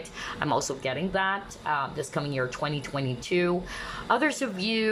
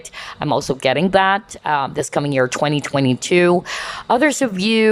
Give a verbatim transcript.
I'm also getting that um, this coming year, twenty twenty-two. Others of you